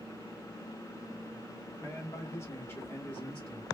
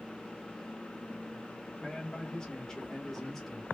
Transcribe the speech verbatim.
I admire his nature and his instinct.